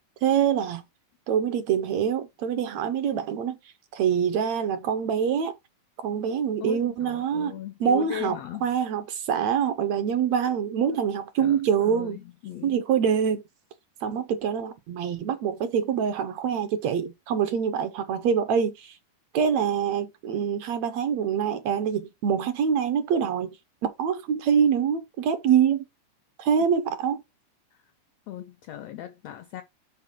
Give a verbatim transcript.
Thế là tôi mới đi tìm hiểu, tôi mới đi hỏi mấy đứa bạn của nó, thì ra là con bé con bé người Ôi yêu trời nó ơi, yêu muốn luôn học hả? khoa học xã hội và nhân văn, muốn thằng này học chung Trời trường, ơi. Ừ. muốn thi khối D. Xong đó tôi kêu nó là mày bắt buộc phải thi khối B hoặc là khối A cho chị, không được thi như vậy, hoặc là thi vào Y. Cái là um, hai ba tháng gần nay à, là gì một hai tháng nay nó cứ đòi bỏ không thi nữa, gap year. Thế mới bảo. Ôi trời đất, bảo sao